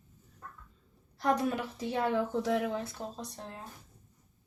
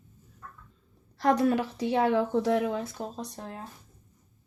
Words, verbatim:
Hada maraq digaag aa kudaare waa iska qasaya.